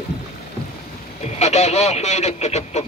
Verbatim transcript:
Attention, feuille de